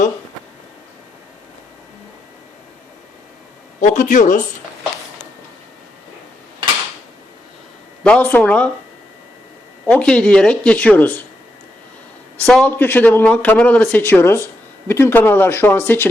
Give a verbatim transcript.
okutuyoruz. Daha sonra OK diyerek geçiyoruz. Sağ alt köşede bulunan kameraları seçiyoruz. Bütün kameralar şu an seçili.